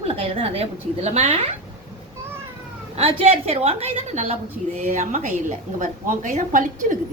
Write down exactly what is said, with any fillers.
உள்ள கையில் தான் நிறையா பிடிச்சிக்குது இல்லைம்மா? ஆ சரி சரி, உன் கை தானே நல்லா பிடிச்சிக்குது, அம்மா கை இல்லை. இங்கே பாரு, உன் கை தான் பளிச்சுன்னு இருக்குது.